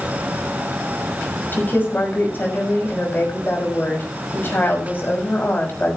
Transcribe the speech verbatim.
She kissed Marguerite tenderly in her bank without a word. The child was overawed by